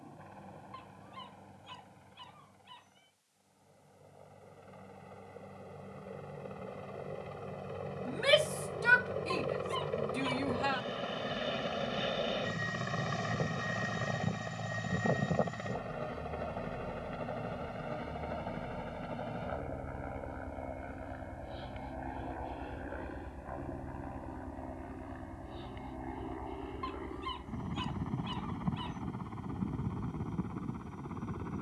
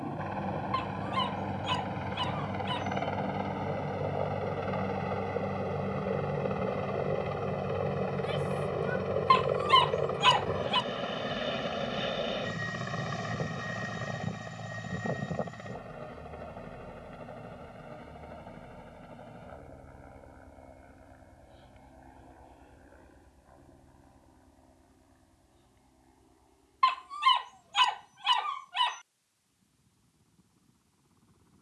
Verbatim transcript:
(no speech)